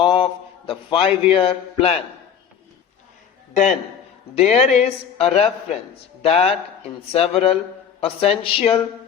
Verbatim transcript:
of the five-year plan. Then there is a reference that in several essential